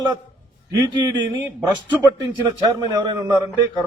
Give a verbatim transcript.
టీటీడీని భ్రష్టు పట్టించిన చైర్మన్ ఎవరైనా ఉన్నారంటే